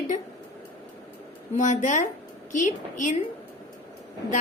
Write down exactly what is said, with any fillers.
mother keep in